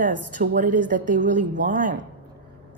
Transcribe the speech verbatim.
to what it is that they really want.